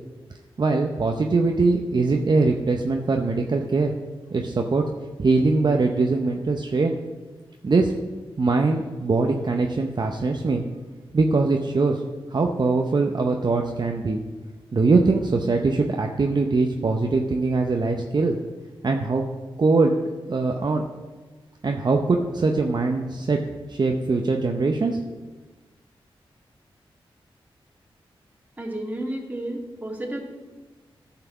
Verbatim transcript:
While positivity isn't a replacement for medical care, it supports healing by reducing mental strain. This mind body connection fascinates me because it shows how powerful our thoughts can be. Do you think society should actively teach positive thinking as a life skill? And how could uh, on and how could such a mindset shape future generations? I genuinely feel positive